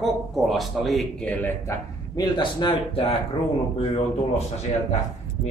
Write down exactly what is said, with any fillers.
Kokkolasta liikkeelle, että miltäs näyttää, Kruunupyy on tulossa sieltä